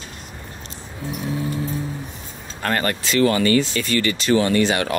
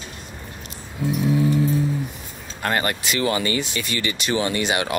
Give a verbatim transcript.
I'm at like two on these. If you did two on these, I would